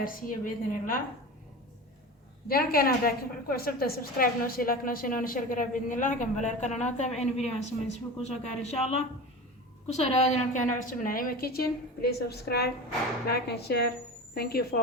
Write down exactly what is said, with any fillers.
Merci بإذن الله. jangan kena ada kau subscribe no sila kena sino share kera بإذن الله كم بلال كنا ناتم إن فيديو اسمه Facebook وسوكر إن شاء الله. كسر jangan kena عصبنا أي مكيتين please subscribe like and share. Thank you for